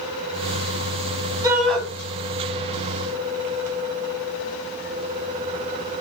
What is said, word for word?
(no speech)